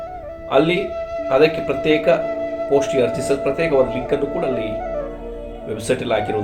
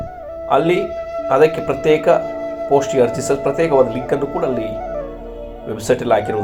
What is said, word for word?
ಅಲ್ಲಿ ಅದಕ್ಕೆ ಪ್ರತ್ಯೇಕ ಪೋಸ್ಟ್ಗೆ ಅರ್ಜಿಸಲು ಪ್ರತ್ಯೇಕವಾದ ಲಿಂಕನ್ನು ಕೂಡ ಅಲ್ಲಿ ವೆಬ್ಸೈಟಲ್ಲಿ ಹಾಕಿರುವುದು